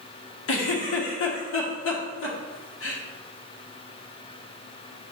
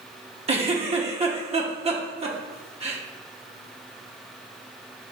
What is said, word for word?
(no speech)